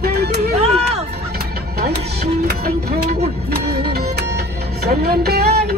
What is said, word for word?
还是分头远，三人别。